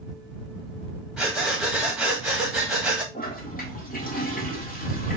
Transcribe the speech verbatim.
(no speech)